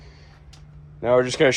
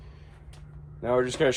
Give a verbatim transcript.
Now we're just going to